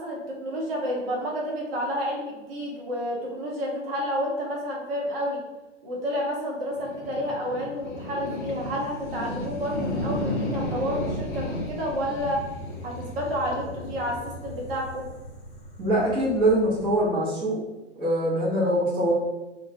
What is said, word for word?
التكنولوجيا بقت البرمجة دي بيطلع لها علم جديد وتكنولوجيا تتهلى وانت مثلا فاهم قوي، وطلع مثلا دراسة جديدة ليها او علم متحرك فيها، هل هتتعلموه برضه من اول وجديد هتطوروا الشركة من كده، ولا هتثبتوا على اللي انتوا فيه على السيستم بتاعكم؟ لا اكيد لازم نتطور مع السوق، آه، لان لو ما